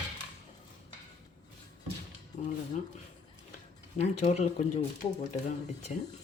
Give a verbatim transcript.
அவ்வளோதான். நான் சோறில் கொஞ்சம் உப்பு போட்டு தான் வடித்தேன்.